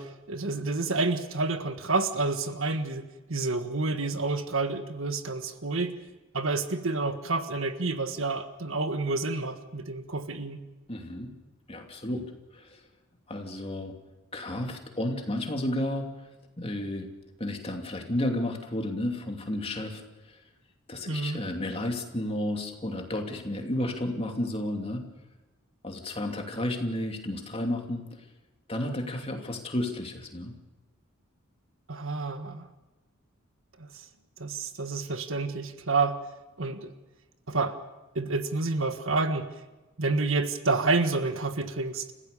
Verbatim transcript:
das das ist ja eigentlich total der Kontrast. Also, zum einen diese diese Ruhe, die es ausstrahlt, du wirst ganz ruhig, aber es gibt dir dann auch Kraft, Energie, was ja dann auch irgendwo Sinn macht mit dem Koffein. Mhm. Ja, absolut. Also Kraft und manchmal sogar, äh, wenn ich dann vielleicht niedergemacht wurde, ne, von, von dem Chef, dass ich Mhm. äh, mehr leisten muss oder deutlich mehr Überstunden machen soll. Ne? Also zwei am Tag reichen nicht, du musst drei machen. Dann hat der Kaffee auch was Tröstliches. Ne? Ah, das das das ist verständlich, klar. Und aber jet jetzt muss ich mal fragen, wenn du jetzt daheim so einen Kaffee trinkst,